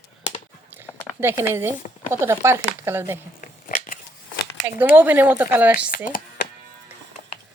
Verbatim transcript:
দেখেন এই যে কতটা পারফেক্ট কালার, দেখেন একদম ওভেনের মতো কালার আসছে।